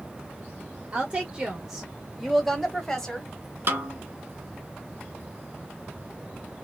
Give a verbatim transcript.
I'll take Jones. You will gun the professor.